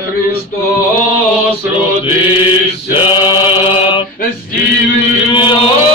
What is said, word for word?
Христос родився, з Діви